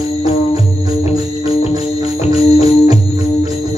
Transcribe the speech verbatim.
(no speech)